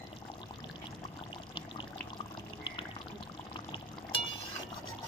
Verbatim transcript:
(no speech)